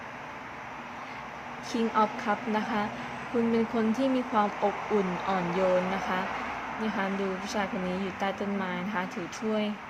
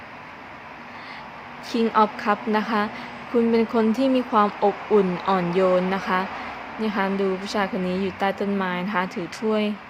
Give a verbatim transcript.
King of Cup นะคะคุณเป็นคนที่มีความอบอุ่นอ่อนโยนนะคะนี่ค่ะดูผู้ชายคนนี้อยู่ใต้ต้นไม้นะคะถือถ้วย